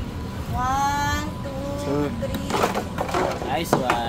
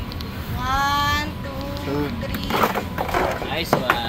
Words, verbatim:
One, two, three. Nice one.